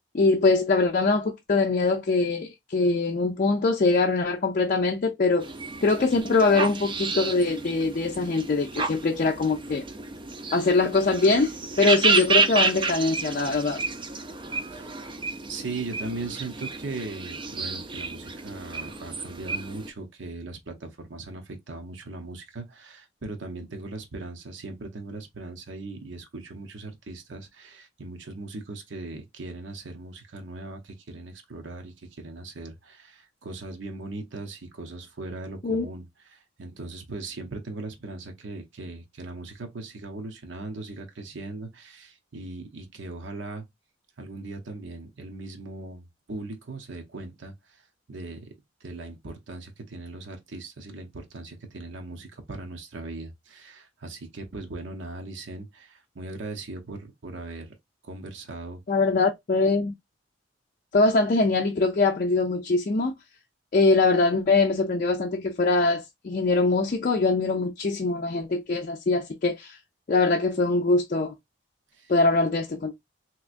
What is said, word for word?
Y pues la verdad me da un poquito de miedo que, que en un punto se llegue a arruinar completamente, pero creo que siempre va a haber un poquito de, de, de esa gente, de que siempre quiera como que hacer las cosas bien, pero sí, yo creo que va en decadencia, la verdad. Sí, yo también siento que, bueno, que la música ha cambiado mucho, que las plataformas han afectado mucho la música, pero también tengo la esperanza, siempre tengo la esperanza y, y escucho muchos artistas y muchos músicos que quieren hacer música nueva, que quieren explorar y que quieren hacer cosas bien bonitas y cosas fuera de lo Mm. común. Entonces, pues siempre tengo la esperanza que, que, que la música pues siga evolucionando, siga creciendo y, y que ojalá algún día también el mismo público se dé cuenta de, de la importancia que tienen los artistas y la importancia que tiene la música para nuestra vida. Así que pues bueno, nada, Licen, muy agradecido por, por haber conversado. La verdad fue, fue bastante genial y creo que he aprendido muchísimo. Eh, la verdad me, me sorprendió bastante que fueras ingeniero músico. Yo admiro muchísimo a la gente que es así, así que la verdad que fue un gusto poder hablar de esto contigo.